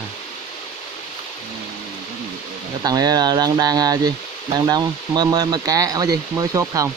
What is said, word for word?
Cái tầng này là đang đang gì đang đang mơ mơ mơ cá mấy gì mơ sốt không